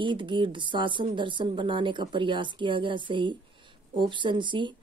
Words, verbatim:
इर्द गिर्द शासन दर्शन बनाने का प्रयास किया गया। सही ऑप्शन सी।